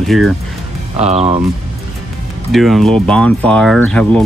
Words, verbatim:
here, um, doing a little bonfire, have a little